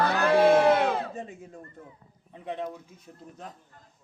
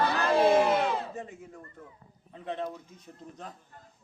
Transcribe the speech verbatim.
गेलो होतो आणि गडावरती शत्रूचा